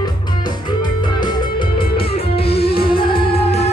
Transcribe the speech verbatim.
(no speech)